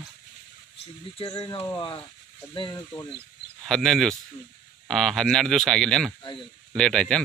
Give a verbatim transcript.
Signature ನಾವು ಹದಿನೈದು ದಿನ ತೊಗೊಂಡಿವಿ. ಹದಿನೈದು ದಿವಸ ಹನ್ನೆರಡು ದಿವಸ ಆಗಿಲ್ಲ ಏನು? ಲೇಟ್ ಆಯ್ತೇನು?